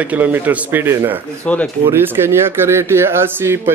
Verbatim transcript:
kilometre speed है ना, और इसका नया का रेट है अस्सी